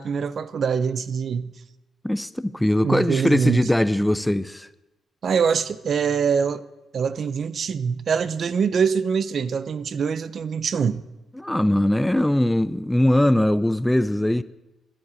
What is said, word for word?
primeira faculdade antes de, Mas tranquilo. Qual a diferença de infelizmente. idade de vocês? Ah, eu acho que é, ela, ela tem vinte. Ela é de dois mil e dois, eu sou de dois mil e três, então ela tem vinte e dois, eu tenho vinte e um. Ah, mano, é um, um ano, é alguns meses aí.